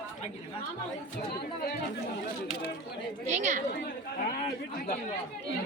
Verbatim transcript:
ஏங்க